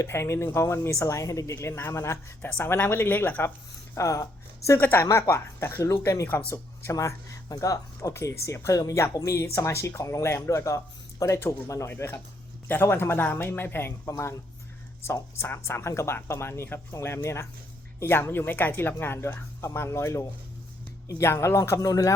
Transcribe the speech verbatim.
แพงนิดนึงเพราะมันมีสไลด์ให้เด็กๆเล่นน้ำนะแต่สระว่ายน้ำก็เล็กๆแหละครับซึ่งก็จ่ายมากกว่าแต่คือลูกได้มีความสุขใช่ไหมมันก็โอเคเสียเพิ่มอยากผมมีสมาชิกของโรงแรมด้วยก็ก็ได้ถูกลงมาหน่อยด้วยครับแต่ถ้าวันธรรมดาไม่ไม่แพงประมาณสองสามสามพันกว่าบาทประมาณนี้ครับโรงแรมเนี่ยนะอีกอย่างมันอยู่ไม่ไกลที่รับงานด้วยประมาณร้อยโลอีกอย่างก็ลองคำนวณดูแล้ว